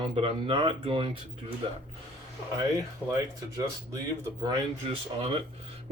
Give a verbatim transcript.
but I'm not going to do that. I like to just leave the brine juice on it.